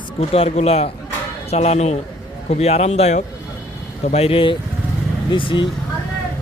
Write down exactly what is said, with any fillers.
স্কুটারগুলা চালানো খুবই আরামদায়ক। তো বাইরে দিছি